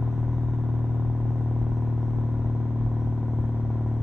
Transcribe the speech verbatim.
(no speech)